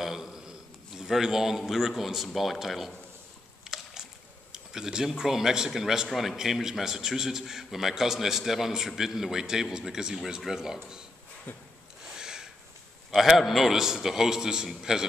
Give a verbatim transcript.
Uh, the very long lyrical and symbolic title. For the Jim Crow Mexican restaurant in Cambridge, Massachusetts, where my cousin Esteban was forbidden to wait tables because he wears dreadlocks. I have noticed that the hostess and peasant